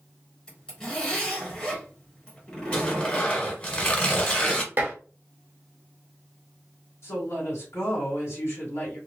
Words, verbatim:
So let us go, as you should let your